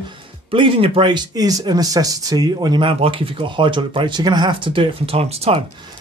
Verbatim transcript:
Bleeding your brakes is a necessity on your mountain bike if you've got hydraulic brakes. You're going to have to do it from time to time.